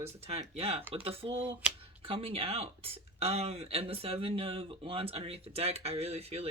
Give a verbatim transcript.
was the time, yeah, with the Fool coming out um and the Seven of Wands underneath the deck, I really feel like